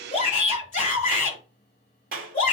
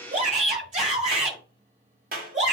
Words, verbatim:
What are you doing? What